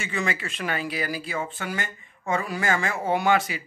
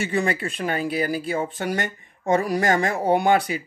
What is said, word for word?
Q में question आएंगे यानी कि ऑप्शन में, और उनमें हमें ओएमआर शीट